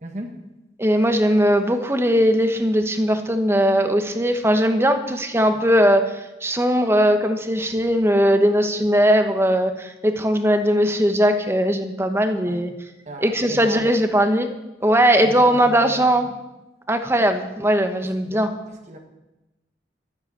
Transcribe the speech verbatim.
Mmh mh. Et moi, j'aime, heu, beaucoup les les films de Tim Burton, heu, aussi. Enfin, j'aime bien tout ce qui est un peu, heu, sombre, heu, comme ces films, heu, Les Noces funèbres, heu, L'étrange Noël de Monsieur Jack, heu, j'aime pas mal et et que ce soit Génial. dirigé par lui. Ouais, Édouard aux mains Génial, ouais. d'argent, incroyable. Moi, heu, j'aime bien. Qu'est-ce qu'il a